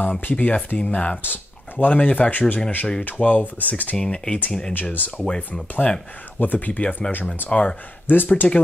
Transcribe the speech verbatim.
um, P P F D maps, a lot of manufacturers are going to show you twelve, sixteen, eighteen inches away from the plant what the P P F measurements are. This particular